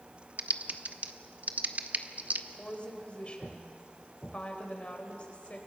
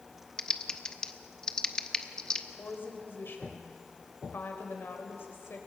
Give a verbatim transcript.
Four is in position. Five in the Nautilus is six.